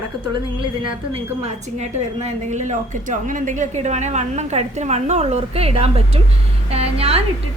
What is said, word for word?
നടക്കത്തുള്ളൂ. നിങ്ങൾ ഇതിനകത്ത് നിങ്ങൾക്ക് മാച്ചിങ് ആയിട്ട് വരുന്ന എന്തെങ്കിലും ലോക്കറ്റോ അങ്ങനെ എന്തെങ്കിലുമൊക്കെ ഇടുവാണെങ്കിൽ വണ്ണം കഴുത്തിന് വണ്ണം ഉള്ളവർക്ക് ഇടാൻ പറ്റും. ഞാൻ ഇട്ടിട്ട്